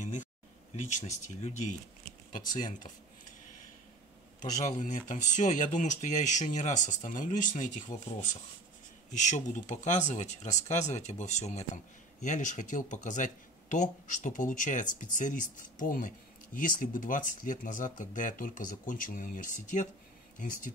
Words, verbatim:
иных личностей, людей, пациентов. Пожалуй, на этом все. Я думаю, что я еще не раз остановлюсь на этих вопросах. Еще буду показывать, рассказывать обо всем этом. Я лишь хотел показать то, что получает специалист в полной. Если бы двадцать лет назад, когда я только закончил университет, институт,